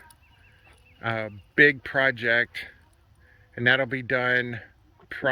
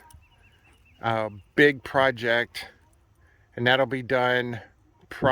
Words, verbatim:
uh, big project, and that'll be done